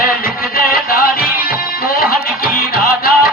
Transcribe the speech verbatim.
लिख दे दारी मोहन की राधा